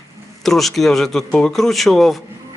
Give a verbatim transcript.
Трошки я вже тут повикручував.